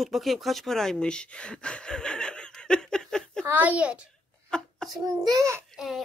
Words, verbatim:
Tut bakayım kaç paraymış. Hayır. Şimdi e,